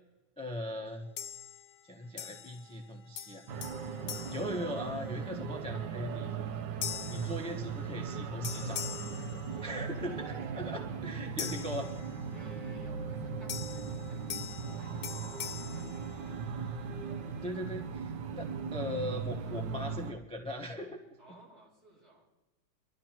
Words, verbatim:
呃，讲讲来笔记的东西啊，有有有啊，有一个什么讲，哎，你你坐月子不可以洗头洗澡，有听过吗？对对对，那呃，我我妈是没有跟啊。